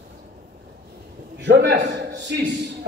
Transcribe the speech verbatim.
Jonas six.